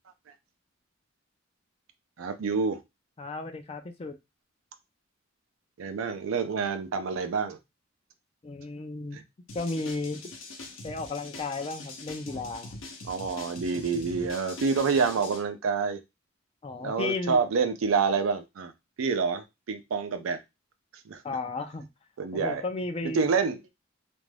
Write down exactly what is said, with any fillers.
ครับยูครับสวัสดีครับพี่สุดไงบ้างเลิกงานทำอะไรบ้างอืมก็มีไปออกกำลังกายบ้างครับเล่นกีฬาอ๋อดีดีดีเออพี่ก็พยายามออกกำลังกายอ๋อแล้วพี่ชอบเล่นกีฬาอะไรบ้างอ่าพี่เหรอปิงปองกับแบดอ๋อส่วนใหญ่ก็มีไปจริงๆเล่น